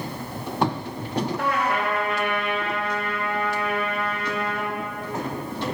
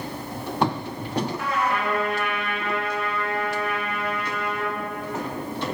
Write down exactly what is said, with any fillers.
(no speech)